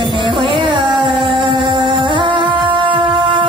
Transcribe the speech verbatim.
(no speech)